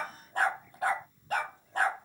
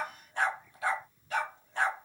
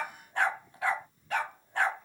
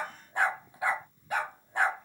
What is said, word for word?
(no speech)